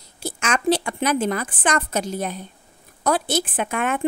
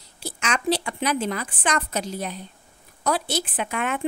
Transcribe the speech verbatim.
कि आपने अपना दिमाग साफ कर लिया है और एक सकारात्मक